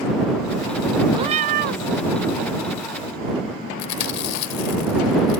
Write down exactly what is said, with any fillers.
(no speech)